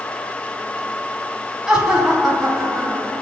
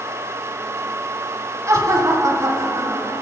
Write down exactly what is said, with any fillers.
(no speech)